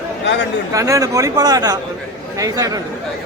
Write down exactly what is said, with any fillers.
കണ്ടു കണ്ടു പൊളിപ്പടാട്ടാ നൈസായിട്ടുണ്ട്.